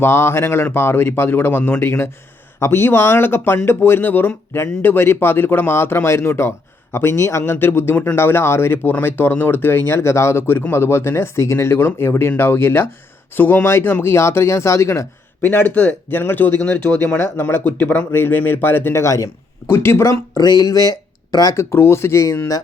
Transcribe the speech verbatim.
വാഹനങ്ങളാണ് ഇപ്പോൾ ആറ് വരി പാതയിലൂടെ വന്നുകൊണ്ടിരിക്കുന്നത്. അപ്പോൾ ഈ വാഹനങ്ങളൊക്കെ പണ്ട് പോയിരുന്ന വെറും രണ്ട് വരി പാതയിൽ കൂടെ മാത്രമായിരുന്നു കേട്ടോ. അപ്പോൾ ഇനി അങ്ങനത്തെ ഒരു ബുദ്ധിമുട്ടുണ്ടാവില്ല. ആറ് വരി പൂർണ്ണമായി തുറന്നു കൊടുത്തു കഴിഞ്ഞാൽ ഗതാഗതക്കുരുക്കും അതുപോലെ തന്നെ സിഗ്നലുകളും എവിടെ ഉണ്ടാവുകയില്ല. സുഗമമായിട്ട് നമുക്ക് യാത്ര ചെയ്യാൻ സാധിക്കണം. പിന്നെ അടുത്തത് ജനങ്ങൾ ചോദിക്കുന്ന ഒരു ചോദ്യമാണ് നമ്മളെ കുറ്റിപ്പുറം റെയിൽവേ മേൽപ്പാലത്തിൻ്റെ കാര്യം. കുറ്റിപ്പുറം റെയിൽവേ ട്രാക്ക് ക്രോസ് ചെയ്യുന്ന